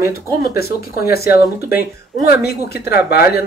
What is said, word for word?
como uma pessoa que conhece ela muito bem, um amigo que trabalha